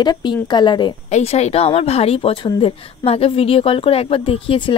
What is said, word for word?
এটা পিঙ্ক কালারের। এই শাড়িটাও আমার ভারী পছন্দের, মাকে ভিডিও কল করে একবার দেখিয়েছিলাম।